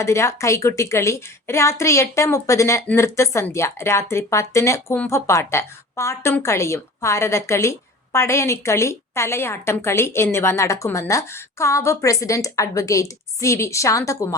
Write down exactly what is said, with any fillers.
തിര, കൈകൊട്ടിക്കളി, രാത്രി എട്ട് മുപ്പതിന് നൃത്തസന്ധ്യ, രാത്രി പത്തിന് കുംഭപ്പാട്ട്, പാട്ടും കളിയും, ഭാരതക്കളി, പടയണിക്കളി, തലയാട്ടം കളി എന്നിവ നടക്കുമെന്ന് കാവ് president advocate C V Shantakumar